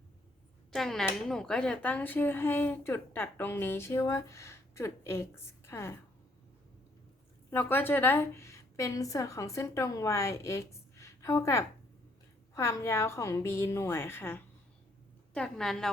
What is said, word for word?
จากนั้นหนูก็จะตั้งชื่อให้จุดตัดตรงนี้ชื่อว่าจุด x ค่ะเราก็จะได้เป็นส่วนของเส้นตรง y x เท่ากับความยาวของ b หน่วยค่ะจากนั้นเรา